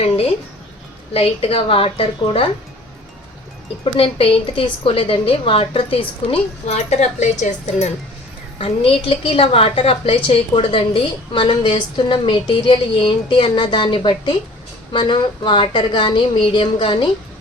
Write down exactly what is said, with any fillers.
అండి లైట్గా వాటర్ కూడా, ఇప్పుడు నేను పెయింట్ తీసుకోలేదండి, వాటర్ తీసుకుని వాటర్ అప్లై చేస్తున్నాను. అన్నిటికి ఇలా వాటర్ అప్లై చేయకూడదండి. మనం వేస్తున్న మెటీరియల్ ఏంటి అన్న దాన్ని బట్టి మనం వాటర్ కానీ మీడియం కానీ